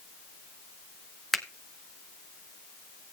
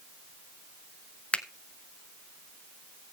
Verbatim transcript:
(no speech)